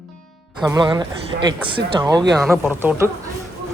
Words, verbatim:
നമ്മളങ്ങനെ എക്സിറ്റ് ആവുകയാണ് പുറത്തോട്ട്.